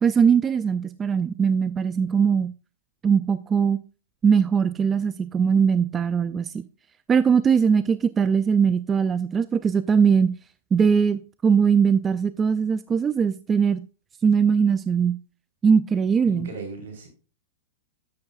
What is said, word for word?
pues son interesantes para mí, me, me parecen como un poco mejor que las así como inventar o algo así. Pero como tú dices, no hay que quitarles el mérito a las otras porque eso también de como inventarse todas esas cosas es tener una imaginación increíble. Increíble, sí.